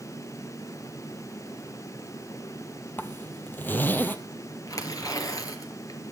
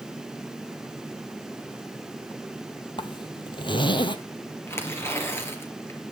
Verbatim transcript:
(no speech)